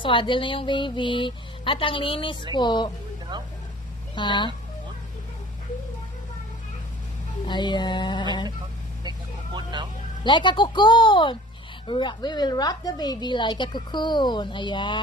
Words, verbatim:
Swaddle na yung baby. At ang linis po. Ha? Ayan. Like a cocoon. We will wrap the baby like a cocoon. Ayan.